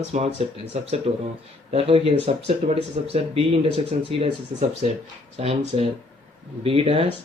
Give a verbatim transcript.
small set subset varum. Therefore here subset, what is a subset? B intersection C dash is a subset. So answer B dash